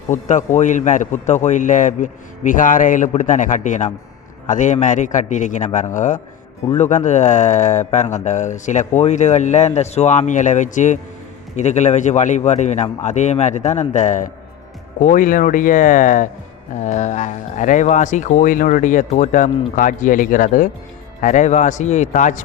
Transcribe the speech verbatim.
புத்த கோயில் மாதிரி புத்த கோயிலில் விகாரையில் இப்படி தானே கட்டிக்கணும், அதே மாதிரி கட்டியிருக்கணும் பாருங்க. உள்ளுக்கு அந்த பாருங்க அந்த சில கோயில்களில் இந்த சுவாமிகளை வச்சு இதுக்குள்ள வச்சு வழிபாடுவினம், அதே மாதிரி தான் அந்த கோயிலினுடைய அரைவாசி கோயிலினுடைய தோற்றம் காட்சி அளிக்கிறது. அரைவாசி தாஜ்